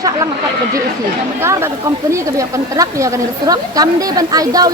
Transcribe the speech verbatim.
Salam makap kerja isi. Kar bagi company ke biar kontrak ya kan truk. Kam di ban idol